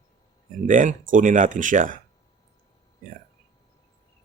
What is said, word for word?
And then, kunin natin siya.